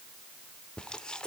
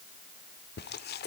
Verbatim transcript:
(no speech)